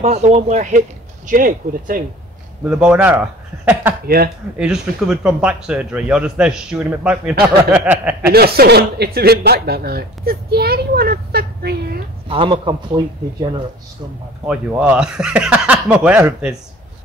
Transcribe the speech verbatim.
About the one where I hit Jake with a thing. With a bow and arrow? Yeah. He just recovered from back surgery. You're just there shooting him at back with an arrow. You know, someone hit him in back that night. Does Daddy want to fuck my ass? I'm a complete degenerate scumbag. Oh, you are. I'm aware of this.